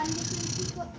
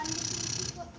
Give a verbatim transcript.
Anda